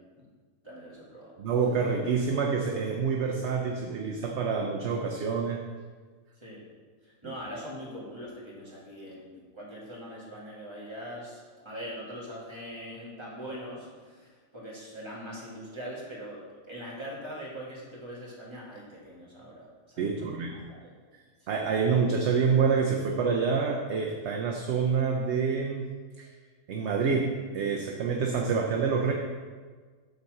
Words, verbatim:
También los he probado. Una boca riquísima que se- es muy versátil, se utiliza para muchas ocasiones. Sí. No, ahora son muy comunes los tequeños aquí en cualquier zona de España que vayas. A ver, no te los hacen tan buenos porque serán más industriales, pero en la carta de cualquier sitio que ves de España hay tequeños ahora. Sí, Salen a correcto. diario. Hay, Sí. hay una muchacha bien buena que se fue para allá, eh, está en la zona de, en Madrid, eh, exactamente San Sebastián de los Reyes.